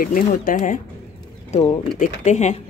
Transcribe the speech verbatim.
में होता है, तो देखते हैं।